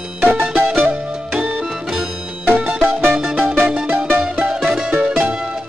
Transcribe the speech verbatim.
(no speech)